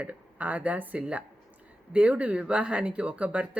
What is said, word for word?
ఆదా సిల్లా. దేవుడు వివాహానికి ఒక భర్త